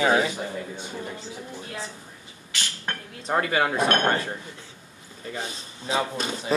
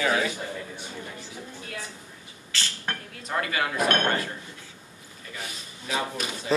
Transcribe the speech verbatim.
Alright. It's already been under some pressure. Okay, guys. Now